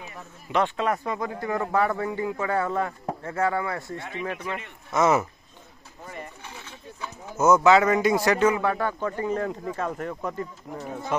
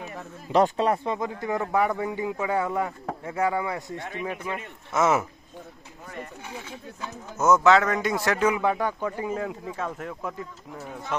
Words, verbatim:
दस क्लासमा पनि तिमीहरु बाड बेन्डिङ पढाए होला एघार मा एस्टिमेटमा अ हो बाड बेन्डिङ शेड्युलबाट कटिङ लेन्थ निकाल्छ यो कति छ